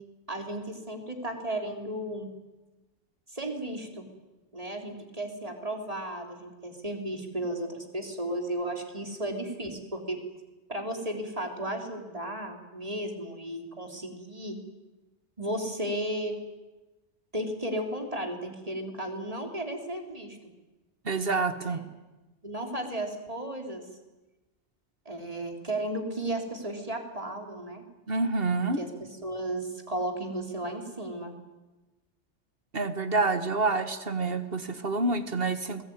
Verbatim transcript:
a gente sempre está querendo ser visto, né? A gente quer ser aprovado, a gente quer ser visto pelas outras pessoas, e eu acho que isso é difícil, porque para você, de fato, ajudar mesmo e conseguir, você tem que querer o contrário, tem que querer, no caso, não querer ser visto, Exato. né? Não fazer as coisas é, querendo que as pessoas te aplaudam, né? Que as Uhum. pessoas coloquem você lá em cima. É verdade, eu acho também. Você falou muito, né? Isso